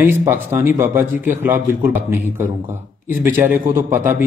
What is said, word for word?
मैं इस पाकिस्तानी बाबा जी के खिलाफ बिल्कुल बात नहीं करूंगा। इस बेचारे को तो पता भी